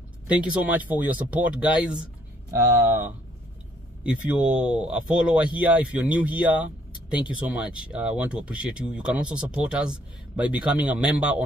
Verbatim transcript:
Thank you so much for your support, guys. Uh, if you're a follower here, if you're new here, thank you so much. Uh, I want to appreciate you. You can also support us by becoming a member on